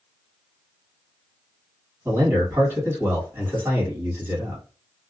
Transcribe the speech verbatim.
The lender parts with his wealth and society uses it up.